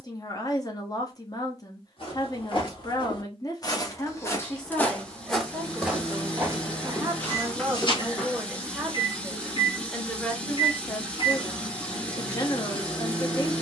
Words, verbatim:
Casting her eyes on a lofty mountain, having on its brow a magnificent temple, she sighed, and said to herself, "Perhaps my love of my lord inhabits it." And the rest of her steps thither. The general was conservation.